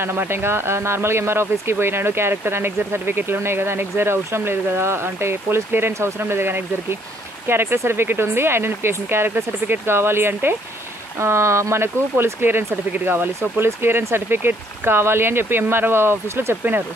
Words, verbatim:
అన్నమాట. ఇంకా నార్మల్గా ఎంఆర్ ఆఫీస్కి పోయినాడు, క్యారెక్టర్ అనెక్సర్ సర్టిఫికేట్లు ఉన్నాయి కదా, అనెక్సర్ అవసరం లేదు కదా, అంటే పోలీస్ క్లియరెన్స్ అవసరం లేదు కదా అనెక్సర్కి, క్యారెక్టర్ సర్టిఫికేట్ ఉంది, ఐడెంటిఫికేషన్. క్యారెక్టర్ సర్టిఫికేట్ కావాలి అంటే మనకు పోలీస్ క్లియరెన్స్ సర్టిఫికేట్ కావాలి. సో పోలీస్ క్లియరెన్స్ సర్టిఫికేట్ కావాలి అని చెప్పి ఎంఆర్ఓ ఆఫీస్లో చెప్పినారు.